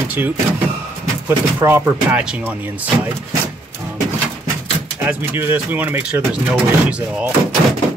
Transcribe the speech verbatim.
to put the proper patching on the inside. Um, as we do this, we want to make sure there's no issues at all.